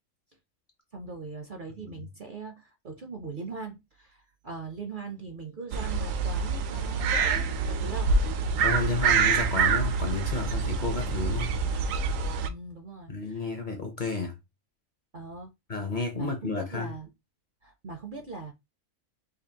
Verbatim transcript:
Xong rồi sau đấy thì mình sẽ tổ chức một buổi liên hoan. À, liên hoan thì mình cứ ra ngoài quán thì cho dễ. Liên hoan đi ra quán, quán đến trường xong thầy cô các thứ. Ừ, đúng rồi. Ừ, nghe có vẻ ok à? Ờ, à, nghe cũng mật mượt ha. Là, mà không biết là